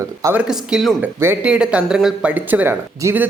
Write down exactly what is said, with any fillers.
അവർക്ക് സ്കില്ലുണ്ട്, വേട്ടയുടെ തന്ത്രങ്ങൾ പഠിച്ചവരാണ്, ജീവിതത്തിൽ